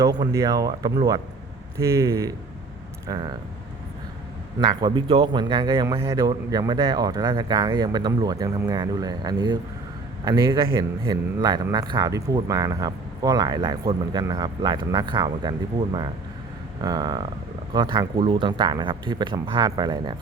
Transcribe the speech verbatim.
โจ๊กคนเดียวตำรวจที่หนักกว่าบิ๊กโจ๊กเหมือนกันก็ยังไม่ให้ยังไม่ได้ออกจากราชการก็ยังเป็นตำรวจยังทำงานอยู่เลยอันนี้อันนี้ก็เห็นเห็นหลายสำนักข่าวที่พูดมานะครับก็หลายหลายคนเหมือนกันนะครับหลายสำนักข่าวเหมือนกันที่พูดมาก็ทางกูรูต่างๆนะครับที่ไปสัมภาษณ์ไปอะไรเนี่ย